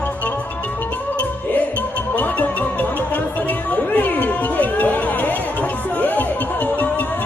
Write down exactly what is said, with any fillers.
เอ๊ะมาทำคำทำการแสดงเฮ้ยเฮ้ยเฮ้ย